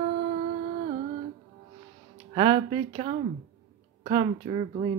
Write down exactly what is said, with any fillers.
have become comfortably